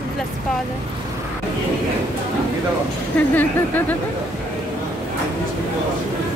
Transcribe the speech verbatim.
sulle spade.